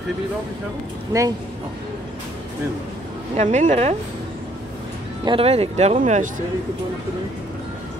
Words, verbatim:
Geen biologisch hebben? Nee. Oh. Minder? Ja, minder hè? Ja, dat weet ik. Daarom juist.